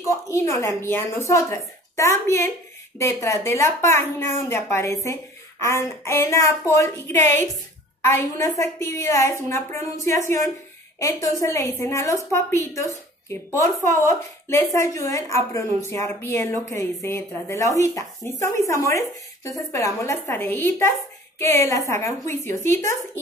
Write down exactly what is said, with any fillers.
y nos la envía a nosotras. También detrás de la página donde aparece en Apple y Grapes hay unas actividades, una pronunciación. Entonces le dicen a los papitos que por favor les ayuden a pronunciar bien lo que dice detrás de la hojita. ¿Listo, mis amores? Entonces esperamos las tareitas, que las hagan juiciositas.